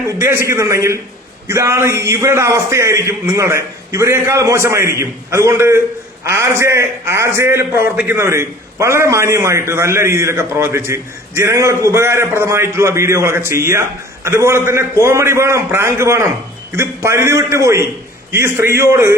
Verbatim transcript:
ഉദ്ദേശിക്കുന്നുണ്ടെങ്കിൽ ഇതാണ് ഇവരുടെ അവസ്ഥയായിരിക്കും നിങ്ങളുടെ, ഇവരെക്കാൾ മോശമായിരിക്കും. അതുകൊണ്ട് ആർ ജെ ആർ ജെയിൽ പ്രവർത്തിക്കുന്നവര് വളരെ മാന്യമായിട്ട് നല്ല രീതിയിലൊക്കെ പ്രവർത്തിച്ച് ജനങ്ങൾക്ക് ഉപകാരപ്രദമായിട്ടുള്ള വീഡിയോകളൊക്കെ ചെയ്യുക. അതുപോലെ തന്നെ കോമഡി വേണം, പ്രാങ്ക് വേണം. ഇത് പരിധി വിട്ടുപോയി. ഈ സ്ത്രീയോട്